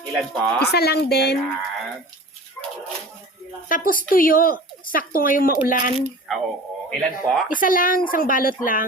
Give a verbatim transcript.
Ilan po? Isa lang din. Ilan? Tapos tuyo. Sakto ngayong maulan. Oo. Ilan po? Isa lang, isang balot lang.